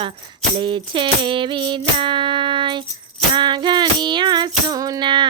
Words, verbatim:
લે છે વિદાય. આંગણિયા સોના